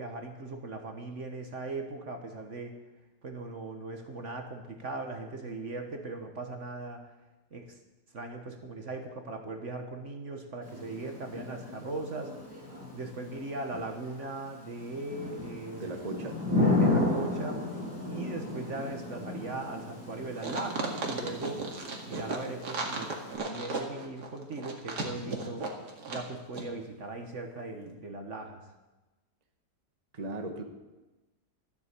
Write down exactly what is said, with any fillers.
viajar incluso con la familia en esa época, a pesar de, pues no, no, no es como nada complicado, la gente se divierte, pero no pasa nada extraño pues como en esa época para poder viajar con niños, para que se diviertan, vean las carrozas. Después me iría a la laguna de, eh, de la Cocha. De la Cocha. Y después ya me desplazaría al santuario de la Lata y luego ya a ver eso ir contigo, que pueblito ya pues podría visitar ahí cerca de, de las Lajas. Claro,